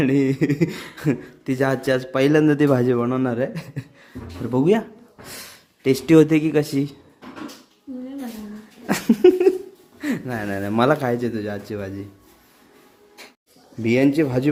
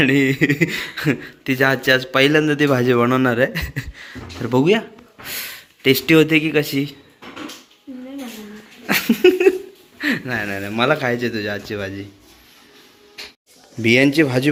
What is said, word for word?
आणि तिच्या आजची आज पहिल्यांदा ती भाजी बनवणार आहे. तर बघूया टेस्टी होते की कशी. नाही नाही नाही मला खायची तुझ्या आजची भाजी. बियांची भाजी